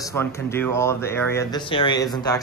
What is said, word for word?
This one can do all of the area. This area isn't actually